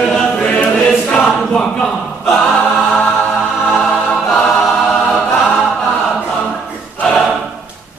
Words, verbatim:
The thrill is gone, gone, gone. Ba, ba, ba, ba, ba.